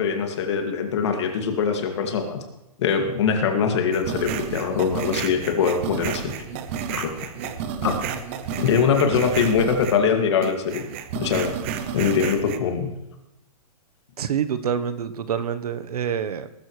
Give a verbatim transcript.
viene a ser el entrenamiento y superación personal. Eh, un ejemplo a seguir en serio cristiano, o algo así es que podemos poner así. Y es una persona así muy respetable y admirable en serio. O sea, entiendo tu punto. Sí, totalmente, totalmente. Eh...